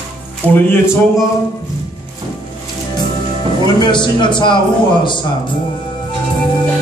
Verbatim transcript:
O le ia tonga, o le mea sina tā ua sa mua.